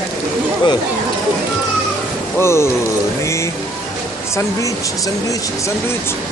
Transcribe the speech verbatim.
เออเออนี่แซนด์วิชแซนด์วิชแซนด์วิช